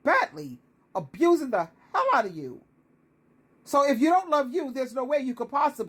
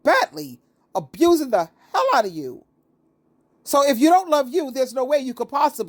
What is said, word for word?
badly, abusing the hell out of you. So if you don't love you, there's no way you could possibly